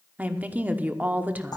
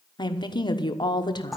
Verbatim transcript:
I am thinking of you all the time.